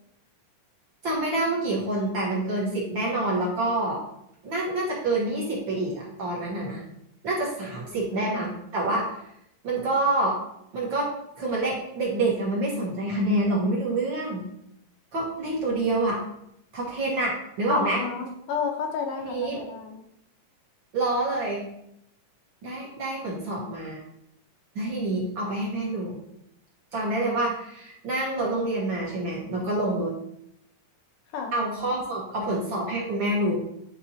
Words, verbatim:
จำไม่ได้ว่ากี่คนแต่มันเกินสิบแน่นอนแล้วก็น่าน่าจะเกินยี่สิบไปอีกอะตอนนั้นน่ะนะน่าจะสามสิบได้มั้งแต่ว่ามันก็มันก็คือมันเลขเด็กๆอะมันไม่สนใจคะแนนหรอกมันไม่รู้เรื่องก็เลขตัวเดียวอะท็อปสิบอะนึกออกไหมเออเข้าใจได้ค่ะล้อเลย ได้ได้เหมือนสอบมาแล้วทีนี้เอาไปให้แม่ดูจำได้เลยว่านั่งรถโรงเรียนมาใช่ไหมแล้วก็ลงรถ ค่ะ เอาข้อสอบเอาผลสอบให้คุณแม่ดู